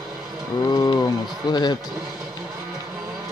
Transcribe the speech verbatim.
Ooh, almost flipped.